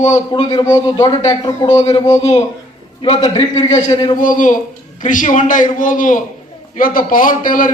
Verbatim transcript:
ಕೊಡೋದಿರ್ಬೋದು, ದೊಡ್ಡ ಟ್ರ್ಯಾಕ್ಟರ್ ಕೊಡೋದಿರ್ಬೋದು, ಇವತ್ತು drip irrigation ಇರ್ಬೋದು, ಕೃಷಿ ಹೊಂಡ ಇರ್ಬೋದು, ಇವತ್ತು ಪವರ್ ಟೇಲರ್